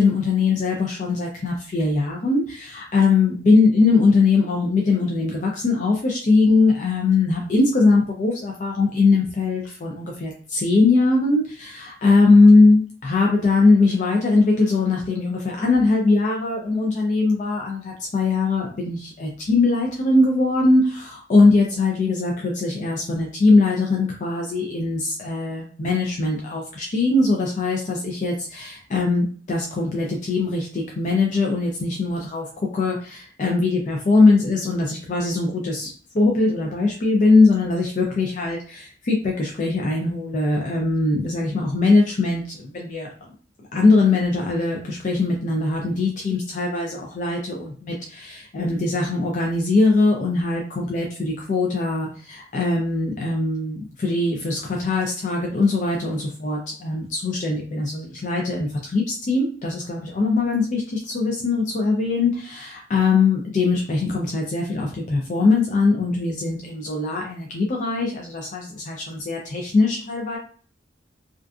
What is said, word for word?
im Unternehmen selber schon seit knapp vier Jahren. Ähm, bin in dem Unternehmen auch mit dem Unternehmen gewachsen, aufgestiegen, ähm, habe insgesamt Berufserfahrung in dem Feld von ungefähr zehn Jahren. Ähm, habe dann mich weiterentwickelt, so nachdem ich ungefähr anderthalb Jahre im Unternehmen war, anderthalb, zwei Jahre bin ich äh, Teamleiterin geworden und jetzt halt, wie gesagt, kürzlich erst von der Teamleiterin quasi ins äh, Management aufgestiegen. So, das heißt, dass ich jetzt ähm, das komplette Team richtig manage und jetzt nicht nur drauf gucke, ähm, wie die Performance ist und dass ich quasi so ein gutes Vorbild oder Beispiel bin, sondern dass ich wirklich halt Feedback-Gespräche einhole, ähm, sage ich mal auch Management, wenn wir anderen Manager alle Gespräche miteinander haben, die Teams teilweise auch leite und mit ähm, die Sachen organisiere und halt komplett für die Quota, ähm, ähm, für die fürs Quartalstarget und so weiter und so fort ähm, zuständig bin. Also ich leite ein Vertriebsteam, das ist, glaube ich, auch nochmal ganz wichtig zu wissen und zu erwähnen. Ähm, dementsprechend kommt es halt sehr viel auf die Performance an und wir sind im Solarenergiebereich, also das heißt, es ist halt schon sehr technisch teilweise.